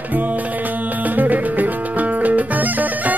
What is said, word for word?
(no speech)